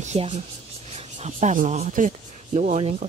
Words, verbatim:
香，好棒哦！这个如果能够